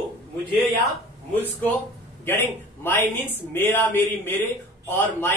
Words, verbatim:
मुझे या मुझको। गेटिंग? माई मीन्स मेरा, मेरी, मेरे, और माई